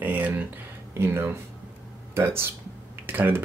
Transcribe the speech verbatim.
and you know, that's kind of the